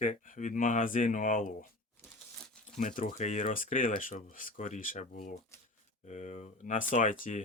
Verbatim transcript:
від магазину Алло. Ми трохи її розкрили, щоб скоріше було. На сайті